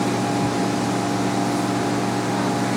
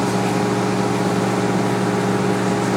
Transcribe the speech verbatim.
(no speech)